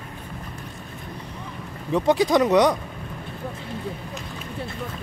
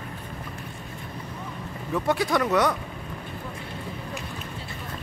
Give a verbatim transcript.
몇 바퀴 타는 거야?